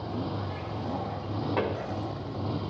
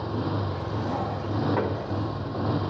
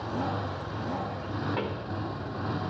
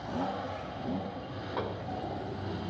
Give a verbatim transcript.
(no speech)